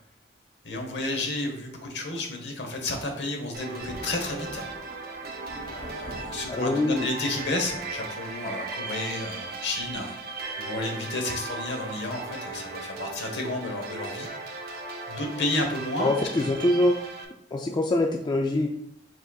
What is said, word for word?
Ayant voyagé, vu beaucoup de choses, je me dis qu'en fait certains pays vont se développer très très vite. Sur la natalité qui baisse, Japon, euh, Corée, euh, Chine, vont aller à une vitesse extraordinaire dans l'I A en fait, ça va faire partie intégrante de leur, de leur vie. D'autres pays un peu moins. Alors, parce qu'ils ont toujours, en ce qui concerne la technologie,